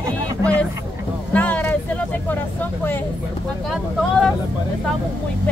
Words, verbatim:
Y pues nada, agradecerlos de corazón, pues acá todos estamos muy